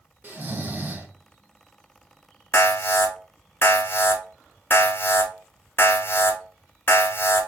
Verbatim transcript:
(no speech)